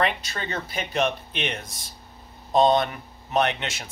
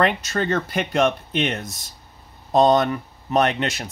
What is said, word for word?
crank trigger pickup is on my ignition.